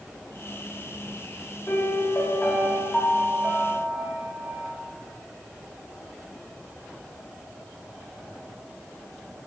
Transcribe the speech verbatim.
(no speech)